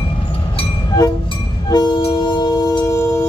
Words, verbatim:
(no speech)